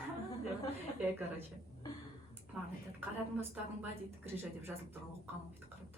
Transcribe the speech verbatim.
е короче маған айтады қарадың ба ұстадың ба дейді грижа деп жазылып тұрған оқығанмын бүйтіп қарап